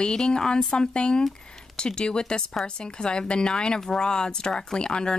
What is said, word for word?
waiting on something to do with this person, because I have the Nine of Rods directly underneath